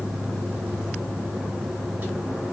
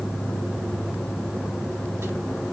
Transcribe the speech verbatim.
(no speech)